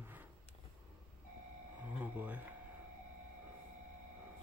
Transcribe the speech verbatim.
Oh boy.